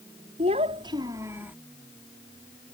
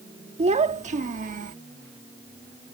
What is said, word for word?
Nota.